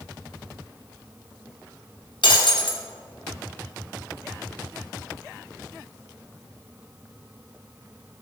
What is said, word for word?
(no speech)